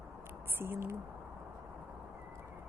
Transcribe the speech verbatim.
цінну.